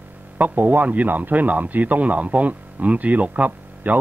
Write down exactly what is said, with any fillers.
北部灣以南吹南至東南風五至六級。